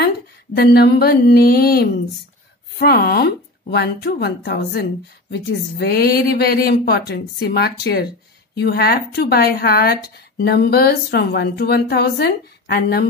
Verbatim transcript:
and the number names from one to one thousand, which is very very important. See, marked here. You have to by heart numbers from one to one thousand and numbers